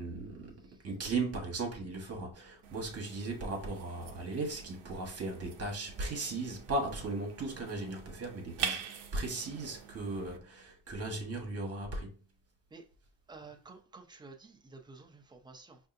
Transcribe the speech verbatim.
une clim par exemple, il le fera. Moi ce que je disais par rapport à, à l'élève, c'est qu'il pourra faire des tâches précises, pas absolument tout ce qu'un ingénieur peut faire, mais des tâches précises que, que l'ingénieur lui aura appris. Mais euh, quand, quand tu as dit, il a besoin d'une formation.